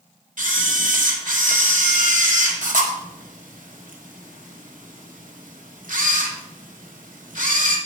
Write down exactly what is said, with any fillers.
(no speech)